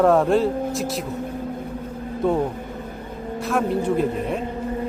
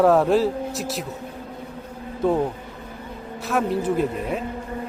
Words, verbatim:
나라를 지키고 또 타 민족에게